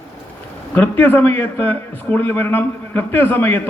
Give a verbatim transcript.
കൃത്യസമയത്ത് സ്കൂളിൽ വരണം, കൃത്യസമയത്ത്